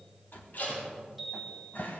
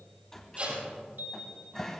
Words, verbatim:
(no speech)